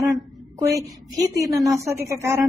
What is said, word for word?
कोई फी तीर्न न सकेका कारण